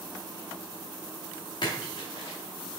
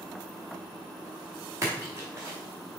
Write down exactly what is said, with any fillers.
(no speech)